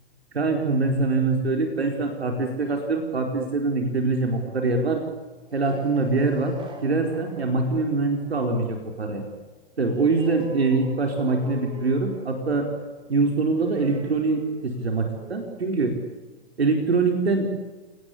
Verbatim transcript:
Kanka ben sana hemen söyleyeyim. Ben şu an K P S S katılıyorum. K P S S'den de gidebileceğim o kadar yer var. Hele aklımda bir yer var. Girersen ya makine mühendisi alamayacak o parayı. İşte o yüzden e, ilk başta makine bitiriyorum. Hatta yıl sonunda da elektroniği seçeceğim açıktan. Çünkü elektronikten